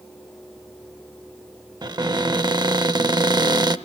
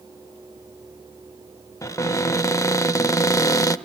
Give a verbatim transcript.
(no speech)